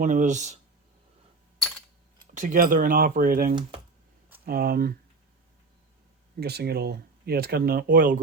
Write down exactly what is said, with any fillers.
when it was together and operating. Um, I'm guessing it'll, yeah, it's got an oil